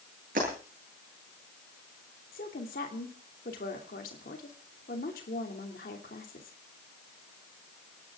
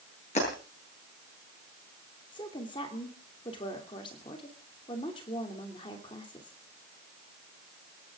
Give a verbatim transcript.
Silk and satin, which were of course imported, were much worn among the higher classes.